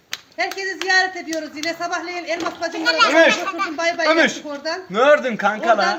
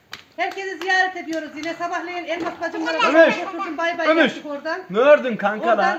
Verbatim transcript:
Herkesi ziyaret ediyoruz yine sabahleyin Elmas bacımlara. Ömüş. Bay bay yaptık oradan. Ne ördün kanka lan?